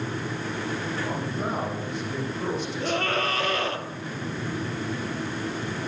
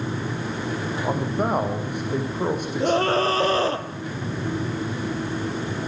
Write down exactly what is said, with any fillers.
On the valves, a pearl sticks.